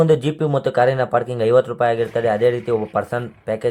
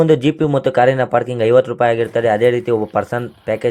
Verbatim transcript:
ಒಂದು ಜೀಪ್ ಮತ್ತು ಕಾರಿನ ಪಾರ್ಕಿಂಗ್ ಐವತ್ತು ರೂಪಾಯಿ ಆಗಿರುತ್ತದೆ. ಅದೇ ರೀತಿ ಒಬ್ಬ ಪರ್ಸನ್ ಪ್ಯಾಕೇಜ್